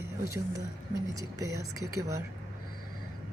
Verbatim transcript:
Ucunda minicik beyaz kökü var.